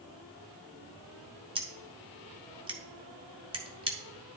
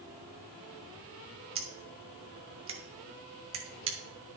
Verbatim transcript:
(no speech)